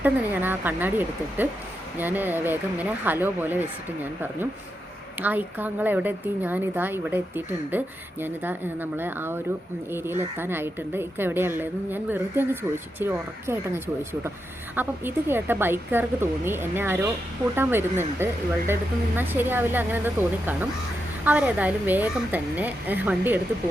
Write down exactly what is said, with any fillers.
പെട്ടെന്ന് തന്നെ ഞാൻ ആ കണ്ണാടി എടുത്തിട്ട് ഞാൻ വേഗം ഇങ്ങനെ ഹലോ പോലെ വെച്ചിട്ട് ഞാൻ പറഞ്ഞു, ആ ഇക്കാങ്ങൾ എവിടെ എത്തി? ഞാനിതാ ഇവിടെ എത്തിയിട്ടുണ്ട്, ഞാനിതാ നമ്മൾ ആ ഒരു ഏരിയയിൽ എത്താനായിട്ടുണ്ട്, ഇക്ക എവിടെയുള്ളതെന്ന് ഞാൻ വെറുതെ അങ്ങ് ചോദിച്ചു, ഇച്ചിരി ഉറക്കായിട്ട് അങ്ങ് ചോദിച്ചു കേട്ടോ. അപ്പം ഇത് കേട്ട ബൈക്കുകാർക്ക് തോന്നി എന്നെ ആരോ കൂട്ടാൻ വരുന്നുണ്ട്, ഇവളുടെ അടുത്ത് നിന്നാൽ ശരിയാവില്ല, അങ്ങനെ എന്താ തോന്നിക്കാണും. അവരേതായാലും വേഗം തന്നെ വണ്ടി എടുത്ത്